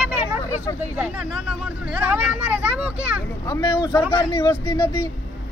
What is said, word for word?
અમે નોટિસ દઈ જાય ના ના ના મળતું હવે અમારે જાવું ક્યાં અમે હું સરકારની વસ્તી નથી